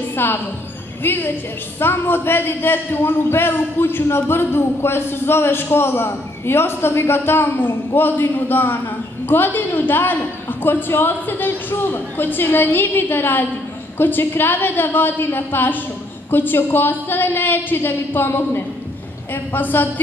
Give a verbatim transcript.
Savo, vidjet ćeš, samo odvedi dete u onu belu kuću na brdu koja se zove škola i ostavi ga tamo godinu dana. Godinu dana? A ko će ovce da čuva? Ko će na njivi da radi? Ko će krave da vodi na pašu? Ko će oko ostale neći da mi pomogne? E pa sad ti